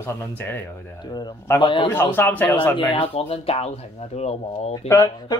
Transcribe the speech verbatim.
神論者嚟㗎，佢哋係。但係佢舉頭三尺有神明。講緊教廷啊，屌老母！佢佢